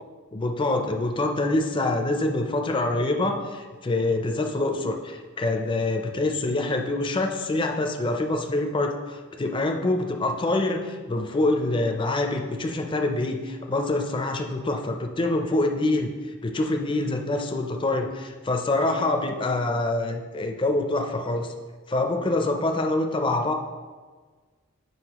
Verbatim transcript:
بطاط البطاط ده لسه نازل من فترة قريبة، في بالذات في الأقصر. كان آه، بتلاقي السياح راكبين، مش شرط السياح بس، بيبقى في مصريين برضه، بتبقى راكبه، بتبقى طاير من فوق المعابد، بتشوف شكلها من بعيد. المنظر الصراحة شكله تحفة، بتطير من فوق النيل، بتشوف النيل ذات نفسه وأنت طاير. فالصراحة بيبقى جو تحفة خالص. فممكن أظبطها أنا وأنت مع بعض.